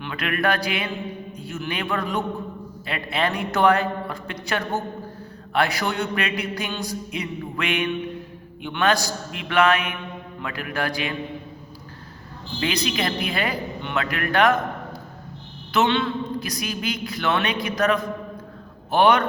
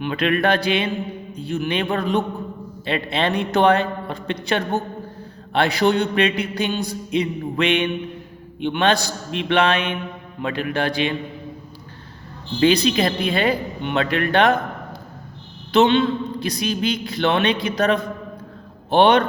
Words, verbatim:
Matilda Jane, you never look at any toy or picture book. I show you pretty things in vain. You must be blind, Matilda Jane. बेसी कहती है, Matilda तुम किसी भी खिलौने की तरफ और